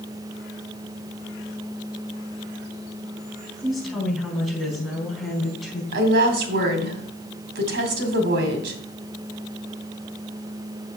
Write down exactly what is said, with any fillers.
Please tell me how much it is, and I will hand it to you. A last word. The test of the voyage.